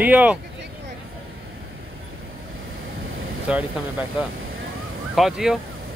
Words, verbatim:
Gio. It's already coming back up. Call Gio.